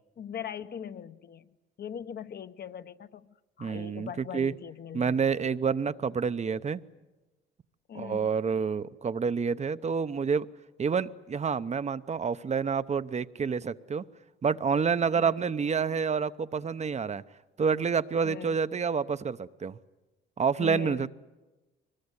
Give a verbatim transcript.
Variety में मिलती हैं। ये नहीं कि बस एक जगह देखा तो हाँ ये तो हम्म बस क्योंकि वही चीज मिल रही है। मैंने एक बार ना कपड़े लिए थे, हम्म। और कपड़े लिए थे तो मुझे इवन, हाँ मैं मानता हूँ ऑफलाइन आप देख के ले सकते हो, बट ऑनलाइन अगर हम्म। आपने लिया है और आपको पसंद नहीं आ रहा है तो एटलीस्ट आपके पास इच्छा हो हम्म। जाती है कि आप वापस कर सकते हो, ऑफलाइम मिल हम्म। सकते।